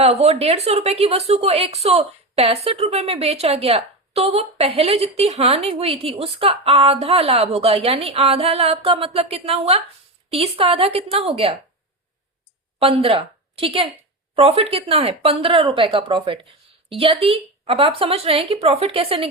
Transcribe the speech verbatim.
वो डेढ़ सौ रुपए की वस्तु को एक सौ पैंसठ रुपए में बेचा गया तो वो पहले जितनी हानि हुई थी उसका आधा लाभ होगा। यानी आधा लाभ का मतलब कितना हुआ, तीस का आधा कितना हो गया, पंद्रह। ठीक है, प्रॉफिट कितना है, पंद्रह रुपए का प्रॉफिट। यदि अब आप समझ रहे हैं कि प्रॉफिट कैसे